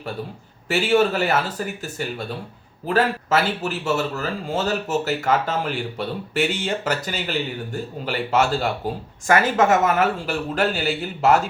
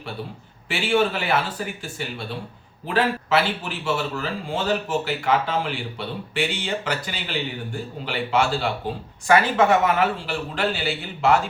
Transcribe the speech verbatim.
இருப்பதும் பெரியோர்களை அனுசரித்து செல்வதும் உடன் பணிபுரிபவர்களுடன் மோதல் போக்கை காட்டாமல் இருப்பதும் பெரிய பிரச்சனைகளில் இருந்து உங்களை பாதுகாக்கும். சனி பகவானால் உங்கள் உடல் நிலையில் பாதிப்பு